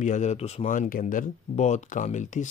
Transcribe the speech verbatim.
हज़रत उस्मान के अंदर बहुत कामिल थी।